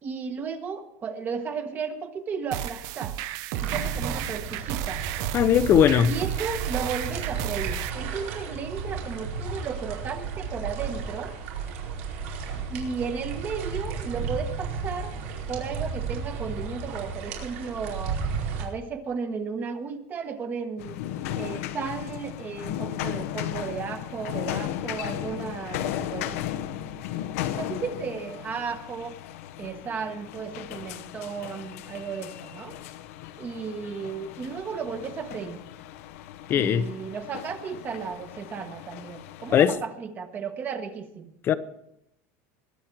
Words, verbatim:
y luego lo dejas enfriar un poquito y lo aplastás. Y se hace como una tortillita. Ah, mira qué bueno. Y eso lo volvés a freír. Entonces le entra como todo lo crocante por adentro. Y en el medio lo podés pasar por algo que tenga condimento, como por ejemplo, a veces ponen en una agüita, le ponen eh, sal, eh, un poco de polvo de ajo, de ajo, alguna cosita de ajo, eh, sal, puede ser pimentón, algo de eso, ¿no? Y, y luego lo volvés a freír. ¿Qué? Y lo sacás y salado, se sana también. Como una papa frita, pero queda riquísimo. ¿Qué?